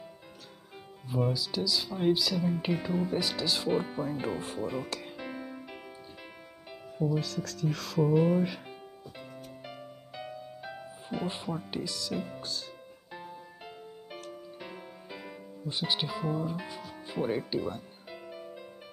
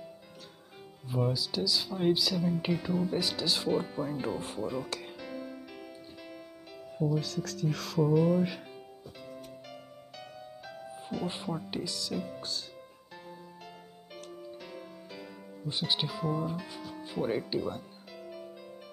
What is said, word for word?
Worst is five seventy-two, best is four point oh four, okay. four sixty-four, four forty-six, four sixty-four, four eighty-one.